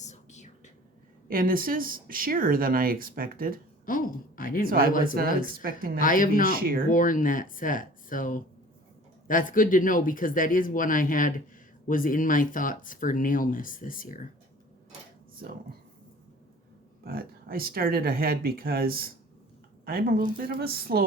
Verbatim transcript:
So cute. And this is sheerer than I expected. Oh, I didn't so realize I was not it was. expecting that I to be sheer. I have not worn that set, so that's good to know because that is one I had was in my thoughts for Nailmas this year. So, but I started ahead because I'm a little bit of a slow